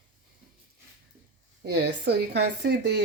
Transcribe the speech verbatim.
Yeah, so you can see the